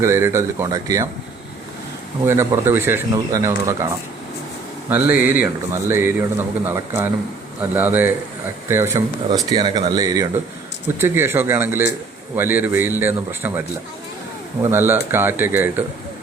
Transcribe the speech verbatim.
ധൈര്യമായിട്ട് അതിൽ കോൺടാക്ട് ചെയ്യാം. നമുക്ക് അതിൻ്റെ പുറത്തെ വിശേഷങ്ങൾ തന്നെ ഒന്നുകൂടെ കാണാം. നല്ല ഏരിയ ഉണ്ട് കേട്ടോ, നല്ല ഏരിയ ഉണ്ട്. നമുക്ക് നടക്കാനും അല്ലാതെ അത്യാവശ്യം റെസ്റ്റ് ചെയ്യാനൊക്കെ നല്ല ഏരിയ ഉണ്ട്. ഉച്ചയ്ക്ക് ശേഷമൊക്കെ ആണെങ്കിൽ വലിയൊരു വെയിലിൻ്റെ ഒന്നും പ്രശ്നം വരില്ല. നമുക്ക് നല്ല കാറ്റൊക്കെ ആയിട്ട്